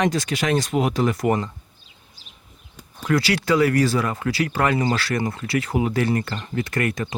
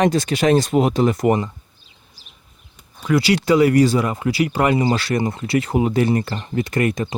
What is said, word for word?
Дістаньте з кишені свого телефона. Включіть телевізора, включіть пральну машину, включіть холодильника, відкрийте то.